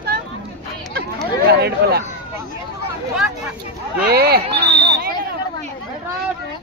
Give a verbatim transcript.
Red pala. Ye.